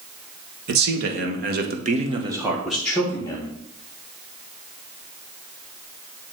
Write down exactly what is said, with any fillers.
It seemed to him as if the beating of his heart was choking him.